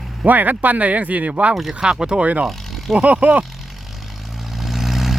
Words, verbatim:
ห้วยกันปั้นได้ยังสินี่ว่ามันจะคักกว่าโถ่เนาะโอ้